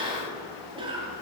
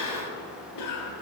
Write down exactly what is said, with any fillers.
(no speech)